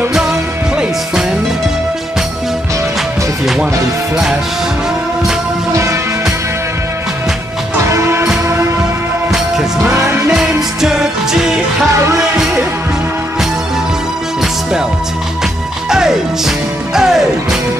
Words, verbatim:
The wrong place, friend, if you want to be Flash. Cause my name's Dirty Harry. It's spelled H A